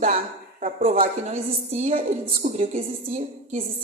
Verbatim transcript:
para provar que não existia, ele descobriu que existia, que existia